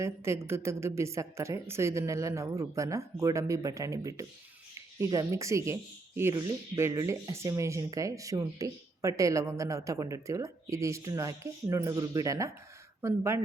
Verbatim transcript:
ತೆಗೆದು ತೆಗೆದು ಬಿಸಾಕ್ತಾರೆ. ಸೊ ಇದನ್ನೆಲ್ಲ ನಾವು ರುಬ್ಬನ ಗೋಡಂಬಿ ಬಟಾಣಿ ಬಿಟ್ಟು. ಈಗ ಮಿಕ್ಸಿಗೆ ಈರುಳ್ಳಿ, ಬೆಳ್ಳುಳ್ಳಿ, ಹಸಿಮೆಣಸಿನ್ಕಾಯಿ, ಶುಂಠಿ, ಪಟ್ಟೆ ಲವಂಗ ನಾವು ತಗೊಂಡಿರ್ತೀವಲ್ಲ ಇದಿಷ್ಟನ್ನು ಹಾಕಿ ನುಣ್ಣಗೆ ರುಬ್ಬಿಡೋಣ. ಒಂದು ಬಾಣಲೆ